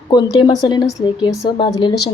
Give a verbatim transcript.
कोणते मसाले नसले की असं भाजलेलं शेंग